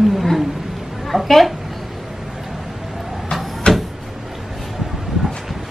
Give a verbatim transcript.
Hmm. Oke. Okay?